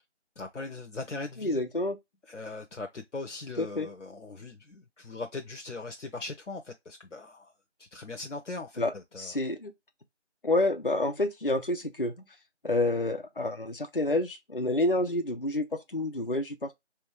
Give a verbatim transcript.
Tu auras pas les intérêts de vie. Exactement. Heu, tu auras peut-être pas aussi Tout à fait. le envie de tu voudras peut-être juste rester par chez toi, en fait, parce que, bah, tu es très bien sédentaire, en fait, Bah, tu as c'est ouais, bah, en fait, il y a un truc, c'est que, heu, à un certain âge, on a l'énergie de bouger partout, de voyager partout.